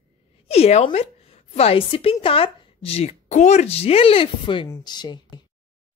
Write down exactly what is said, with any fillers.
E Elmer vai se pintar de cor de elefante.